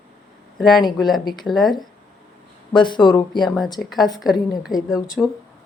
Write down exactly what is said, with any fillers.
રાણી ગુલાબી કલર બસો રૂપિયામાં છે, ખાસ કરીને કહી દઉં છું.